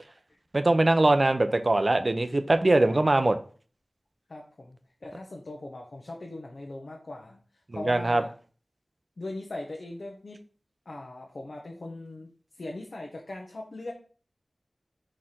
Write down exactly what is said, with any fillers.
ไม่ต้องไปนั่งรอนานแบบแต่ก่อนแล้วเดี๋ยวนี้คือแป๊บเดียวเดี๋ยวมันก็มาหมดครับผมแต่ถ้าส่วนตัวผมอะผมชอบไปดูหนังในโรงมากกว่าเหเพมือนราะกันว่าครับด้วยนิสัยตัวเองด้วยนี่อ่าผมอะเป็นคนเสียนิสัยกับการชอบเลือก